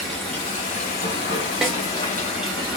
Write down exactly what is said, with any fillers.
(no speech)